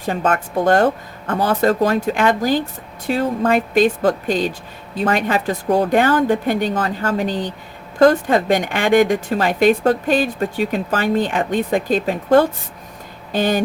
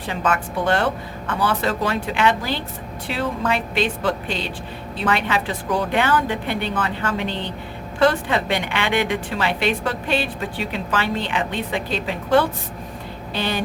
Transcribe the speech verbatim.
box below. I'm also going to add links to my Facebook page. You might have to scroll down depending on how many posts have been added to my Facebook page, but you can find me at Lisa Cape and Quilts. And